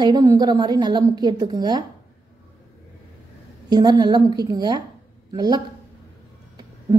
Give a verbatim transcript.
சைடும் முங்குற மாதிரி நல்லா முக்கி எடுத்துக்குங்க. இது மாதிரி நல்லா முக்கிக்குங்க. நல்லா